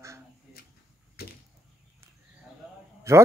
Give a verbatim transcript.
Joga.